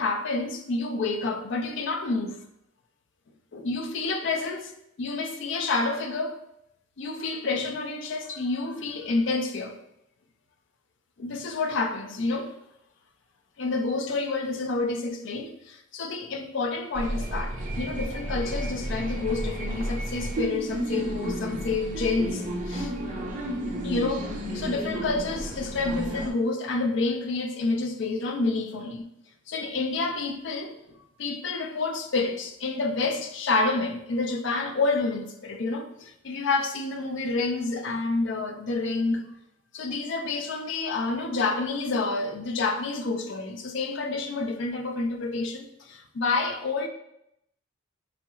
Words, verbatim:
happens, you wake up, but you cannot move. You feel a presence, you may see a shadow figure, you feel pressure on your chest, you feel intense fear. This is what happens, you know. In the ghost story world, this is how it is explained. So the important point is that, you know, different cultures describe the ghost differently. Some say spirits, some say ghosts, some say jinns, you know. So different cultures describe different ghosts, and the brain creates images based on belief only. So in India, people people report spirits. In the West, shadow men. In the Japan, old women spirit. You know, if you have seen the movie Rings and uh, The Ring, so these are based on the uh, you know Japanese uh, the Japanese ghost story. So same condition with different type of interpretation by old